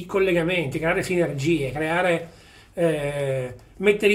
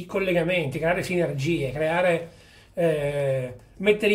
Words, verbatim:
collegamenti, creare sinergie, creare, eh, mettere